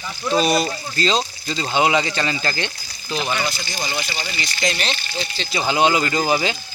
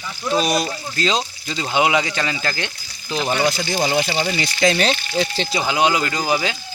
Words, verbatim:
তো দিও, যদি ভালো লাগে চ্যানেলটাকে তো ভালোবাসা দিও, ভালোবাসা পাবে। নেক্সট টাইমে এর চেয়ে ভালো ভালো ভিডিও পাবে।